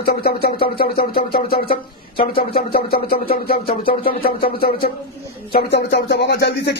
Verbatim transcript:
बाबा जल्दी से